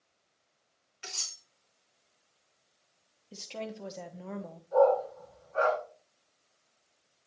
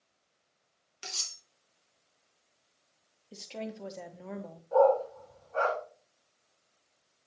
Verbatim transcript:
His strength was abnormal.